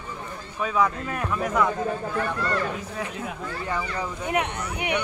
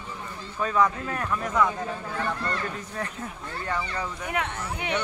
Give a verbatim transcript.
कोई बात नहीं, मैं हमेशा आता रहूँगा आप लोगों के बीच में, मैं भी आऊँगा उधर।